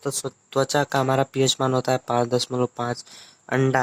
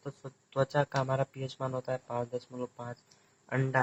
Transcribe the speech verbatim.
तो त्वचा का हमारा पीएच मान होता है पाँच दशमलव पाँच। अंडा